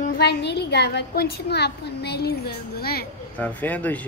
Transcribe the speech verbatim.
Não vai nem ligar, vai continuar analisando, né? Tá vendo, gente?